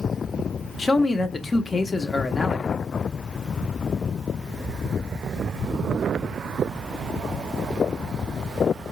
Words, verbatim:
Show me that the two cases are analogous.